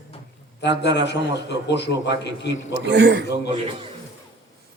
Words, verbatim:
তার দ্বারা সমস্ত পশু পাখি কীট পতঙ্গ জঙ্গলে